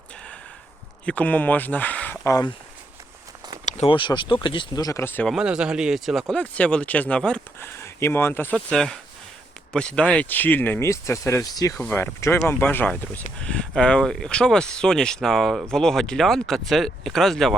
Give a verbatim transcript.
і кому можна. А, Тому що штука дійсно дуже красива. У мене взагалі є ціла колекція, величезна верб, і Моантасо це посідає чільне місце серед всіх верб. Чого я вам бажаю, друзі. Е, якщо у вас сонячна волога ділянка, це якраз для вас.